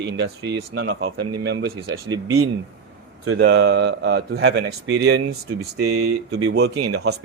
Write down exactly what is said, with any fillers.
industries, none of our family members has actually been to the uh, to have an experience to be stay to be working in the hospital.